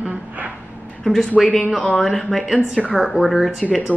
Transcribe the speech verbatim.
I'm just waiting on my Instacart order to get delivered.